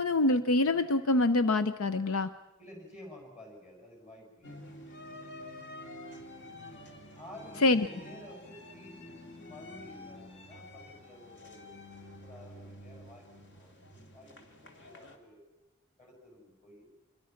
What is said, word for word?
அப்போது உங்களுக்கு இரவு தூக்கம் வந்து பாதிக்காதுங்களா? இல்ல நிச்சயமாக பாதிக்காது. அதுக்கு வாய்ப்பு இல்ல. ஆறு சரி. முப்பது ஏழ வந்து டீ குடிச்சுட்டு மறுபடியும் என்ன ஆகும்னா, பக்கத்துல ஒரு ஒரு அரை மணி நேரம் வாக்கிங் போவேன். வாக்கிங் போயிட்டு ஏதாவது ஒரு கடத்தெருவுக்கு போய்